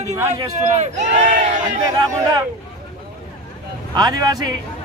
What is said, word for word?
Demand చేస్తున్నాం. అంతేకాకుండా ఆదివాసీ